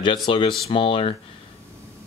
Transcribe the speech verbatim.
Jets logo is smaller.